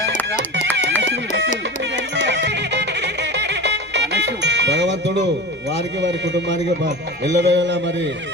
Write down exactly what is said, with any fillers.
భగవంతుడు వారికి వారి కుటుంబానికి ఎల్లవేళలా మరి